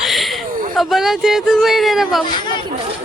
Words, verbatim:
అబ్బా నా చేతులు పోయినా బాబు.